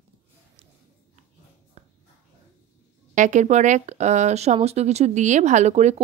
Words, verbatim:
একের পর এক সমস্ত কিছু দিয়ে ভালো করে